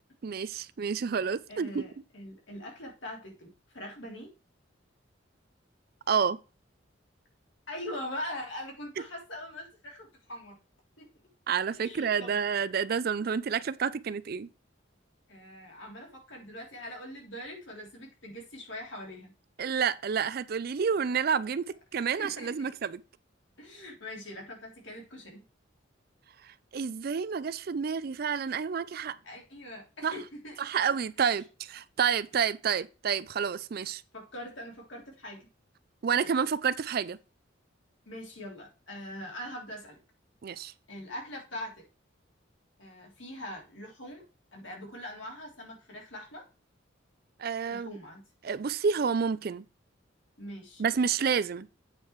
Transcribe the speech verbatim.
ماشي ماشي خلاص. آه ال- الاكله بتاعتك فراخ بانيه؟ اه. ايوه بقى، انا كنت حاسه اول ما قلت فراخ بتتحمر. على فكرة طب ده ده ده ظلم. طب انت الاكلة بتاعتك كانت ايه؟ آه عماله افكر دلوقتي هل اقول لك دايركت ولا اسيبك تجسي شويه حواليها. لا لا، هتقولي لي ونلعب جيمتك كمان عشان لازم اكسبك. ماشي، الاكله بتاعتي كانت كشري. ازاي ما جاش في دماغي فعلا؟ ايوه معاكي حق. ايوه. صح صح قوي. طيب طيب طيب طيب طيب خلاص ماشي. فكرت، انا فكرت في حاجه. وانا كمان فكرت في حاجة. ماشي يلا، آه انا هبدا اسالك. ماشي. الاكله بتاعتك آه فيها لحوم ب- بكل انواعها، سمك فراخ لحمه؟ أه. لحوم عادي. بصي هو ممكن، ماشي. بس مش لازم.